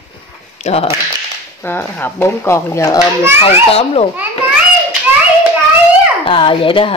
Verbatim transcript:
Ờ, đó, học bốn con giờ ôm khâu tóm luôn. À vậy đó hả?